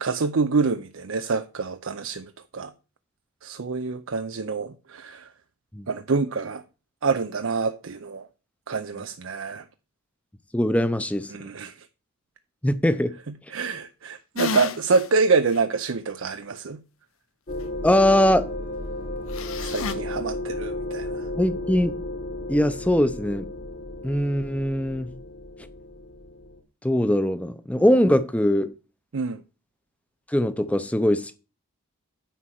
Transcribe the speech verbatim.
家族ぐるみでね、サッカーを楽しむとか、そういう感じの、あの文化があるんだなっていうのを感じますね。すごい羨ましいです。うん、なんかサッカー以外でなんか趣味とかあります？あ最近ハマってるみたいな。最近、いや、そうですね。うーん、どうだろうな。音楽うん。聴くのとかすごい好